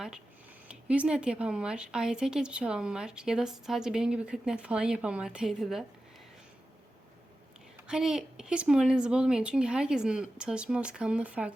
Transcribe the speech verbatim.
var. yüz net yapan var. A Y T geçmiş olan var. Ya da sadece benim gibi kırk net falan yapan var T Y T'de. Hani hiç moralinizi bozmayın. Çünkü herkesin çalışma alışkanlığı farklı.